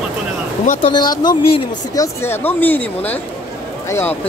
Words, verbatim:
Uma tonelada. Uma tonelada no mínimo, se Deus quiser, no mínimo, né? Aí, ó.